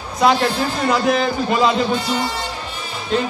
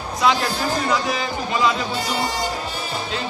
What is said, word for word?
三个师傅那天不过拿着不出。